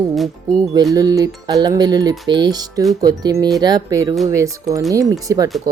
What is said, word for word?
ఉప్పు, వెల్లుల్లి అల్లం వెల్లుల్లి పేస్టు, కొత్తిమీర, పెరుగు వేసుకొని మిక్సీ పట్టుకో